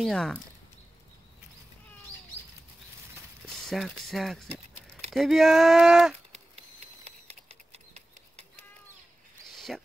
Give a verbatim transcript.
야, 싹싹 싹. 데비야.